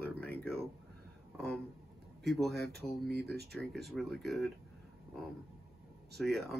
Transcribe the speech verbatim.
mango. Um, people have told me this drink is really good. Um, so yeah, I'm